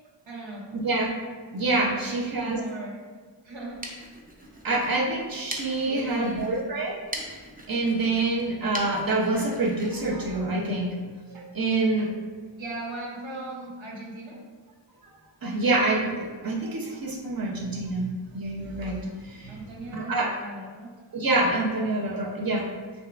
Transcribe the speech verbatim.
Yeah, yeah, she has. I, I think she had a boyfriend, and then uh, that was a producer too. I think, and uh, yeah, I I think it's he's from Argentina. Yeah, you're right. Uh, yeah, Antonio Lotto. Yeah,